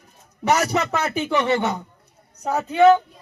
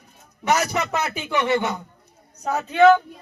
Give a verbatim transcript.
Bhajpa party को होगा। साथियों